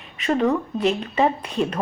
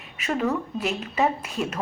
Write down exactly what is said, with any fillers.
শুধু যেটা